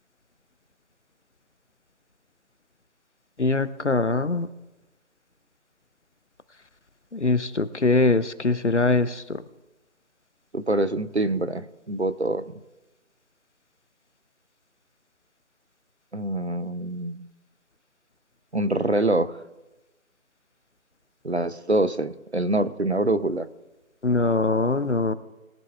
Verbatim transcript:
Y acá, ¿esto qué es? ¿Qué será esto? Esto parece un timbre, un botón. Mm, un reloj, las doce, el norte, una brújula. No, no.